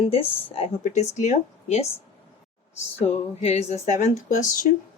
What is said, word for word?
this. I hope it is clear. Yes. So here is the seventh question.